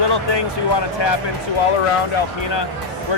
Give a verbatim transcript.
Little things we want to tap into all around Alpena. We're